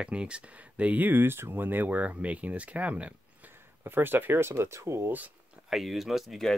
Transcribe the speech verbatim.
techniques they used when they were making this cabinet. But first off, here are some of the tools I use. Most of you guys